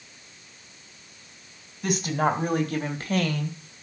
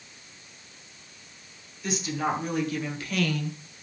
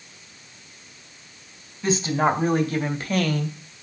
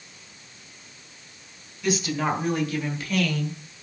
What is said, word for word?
This did not really give him pain.